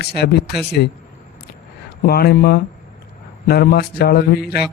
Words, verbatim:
સાબિત થશે. વાણીમાં નરમાશ જાળવી રાખો.